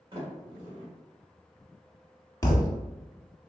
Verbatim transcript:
(no speech)